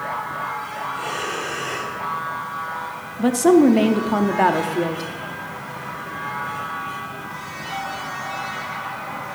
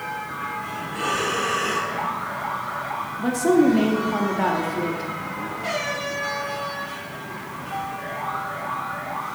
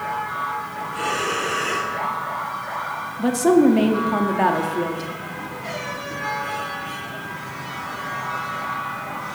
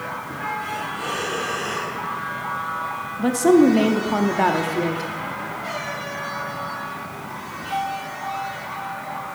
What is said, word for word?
But some remained upon the battlefield.